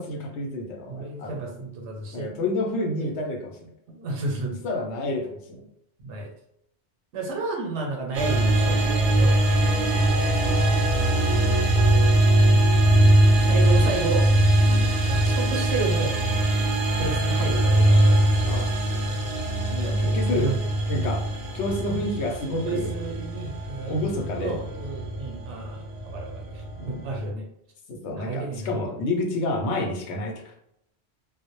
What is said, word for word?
する確率みたいなのがある。鳥の糞に打たれるかもしれない。そしたら萎えるかもしれない。萎える。それはまあなんか萎えるんでしょう。教室の雰囲気がすごく厳かで、しかも入り口が前にしかないとか。